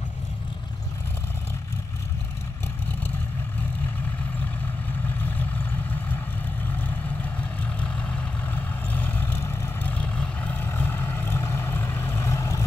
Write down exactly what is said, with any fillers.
(no speech)